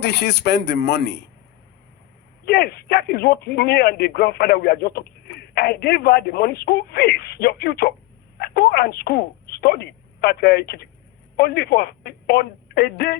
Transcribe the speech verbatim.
did she spend the money? Yes, that is what me and the grandfather we are just talking. I gave her the money, school fees, your future. Go and school, study at uh, only for on a day